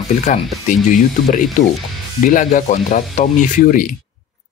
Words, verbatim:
menampilkan petinju YouTuber itu di laga kontra Tommy Fury.